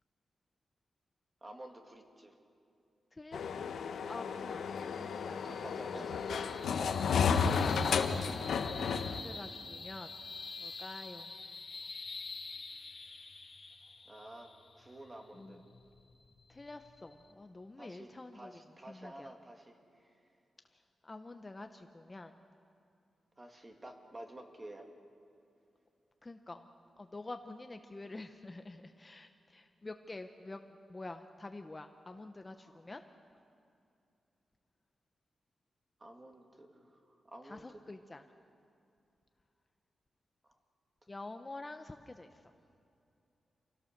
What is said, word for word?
아몬드 브릿지. 틀려? 아, 힌트가 구면 뭘까요? 아, 구운 아몬드. 틀렸어. 어, 너무 다시, 일차원적인 다시, 다시 생각이야. 하나, 다시. 아몬드가 죽으면, 다시, 딱 마지막 기회야. 그니까, 어, 너가 본인의 기회를 몇 개, 몇, 뭐야, 답이 뭐야? 아몬드가 죽으면? 아몬드, 다섯 아몬드? 글자. 영어랑 섞여져 있어.